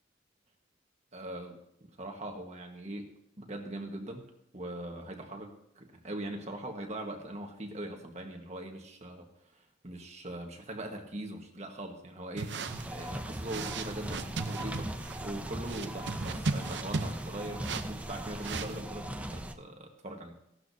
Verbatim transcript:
آه، بصراحة هو يعني ايه بجد جامد جدا، وهيضحكك قوي يعني بصراحة، وهيضيع الوقت لأن هو خفيف قوي أصلا، فاهم يعني اللي هو ايه مش مش مش محتاج بقى تركيز ومش لا خالص يعني، هو ايه آه، قصته بسيطة جدا ولطيفة، وكله ضحك، فاهم؟ لو انت صغير ممكن تعرف مية وتمانين درجة من غير ما تتفرج عليه.